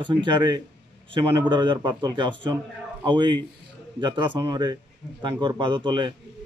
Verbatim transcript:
संख्यार से माने बुढ़ारजार पातल के आसछन आउ एई यात्रा समय तांकर पाद तले